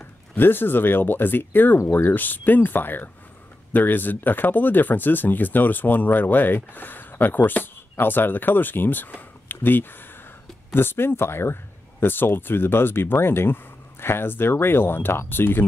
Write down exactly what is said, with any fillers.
This is available as the Air Warrior Spinfire. There is a, a couple of differences, and you can notice one right away. Of course, outside of the color schemes, the the Spinfire that's sold through the Buzbee branding has their rail on top, so you can